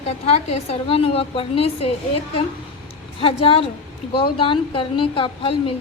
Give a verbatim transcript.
कथा के श्रवण व पढ़ने से एक हजार गौदान करने का फल मिलता